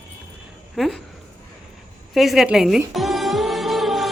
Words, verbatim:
Face గట్లయింది.